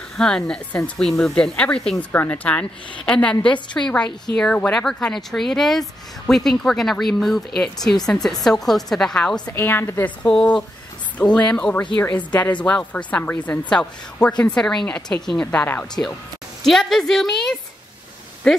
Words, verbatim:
ton since we moved in. Everything's grown a ton. And then this tree right here, whatever kind of tree it is, we think we're gonna remove it too, since it's so close to the house, and this whole limb over here is dead as well for some reason. So we're considering taking that out too. Do you have the zoomies?